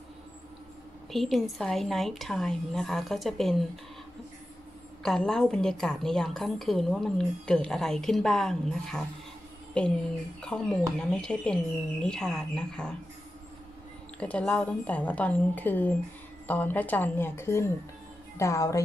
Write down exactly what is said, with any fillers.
Peep Inside Night Time นะคะก็จะเป็นการเล่าบรรยากาศในยามค่ำคืนว่ามันเกิดอะไรขึ้นบ้างนะคะเป็นข้อมูลนะไม่ใช่เป็นนิทานนะคะก็จะเล่าตั้งแต่ว่าตอนกลางคืนตอนพระจันทร์เนี่ยขึ้นดาว